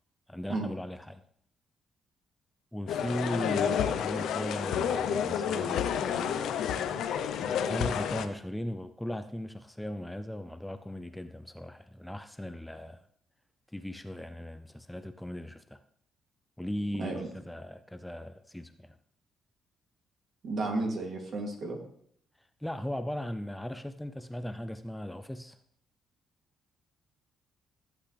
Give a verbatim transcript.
عندنا احنا بنقول عليه حي. وفي طبعا مشهورين وكل واحد فيهم له شخصية مميزة وموضوع كوميدي جدا بصراحة، يعني من أحسن التي في شو يعني المسلسلات الكوميدي اللي شفتها، وليه ايوه كذا كذا سيزون يعني. ده عامل زي فريندز كده. لا هو عبارة عن، عارف شفت انت سمعت عن حاجة اسمها ذا اوفيس؟